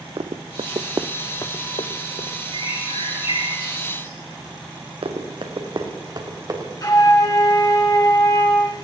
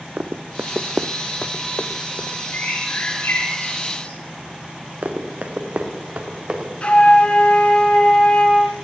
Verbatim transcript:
(no speech)